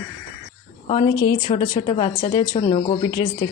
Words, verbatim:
অনেকেই ছোট ছোট বাচ্চাদের জন্য গোপী ড্রেস দেখতে